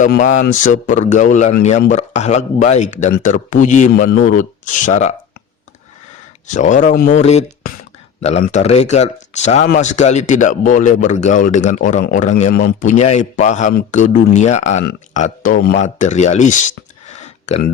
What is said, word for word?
teman sepergaulan yang berakhlak baik dan terpuji menurut syarak. Seorang murid dalam tarekat sama sekali tidak boleh bergaul dengan orang-orang yang mempunyai paham keduniaan atau materialis.